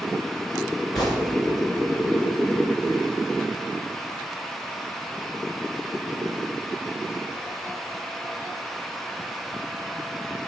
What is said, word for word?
(no speech)